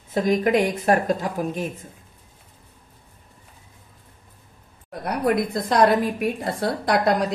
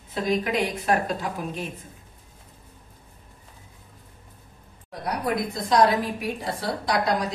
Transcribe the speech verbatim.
सगळीकडे एकसारखं थापून घ्यायचं। बघा वडीचं सारं मी पीठ असं ताटामध्ये